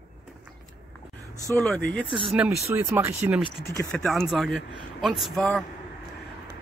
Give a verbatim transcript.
So Leute, jetzt ist es nämlich so, jetzt mache ich hier nämlich die dicke fette Ansage. Und zwar